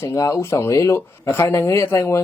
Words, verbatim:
ဆင်ကဥဆောင်ရဲလို့ရခိုင်နိုင်ငံရဲ့အတိုင်းအဝ